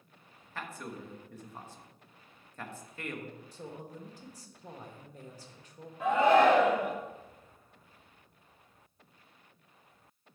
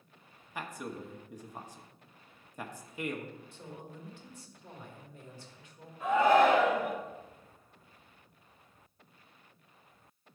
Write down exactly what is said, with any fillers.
Cat silver is a fossil. Cat's tail. So a limited supply of Mayo's control.